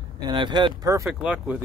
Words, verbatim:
And I've had perfect luck with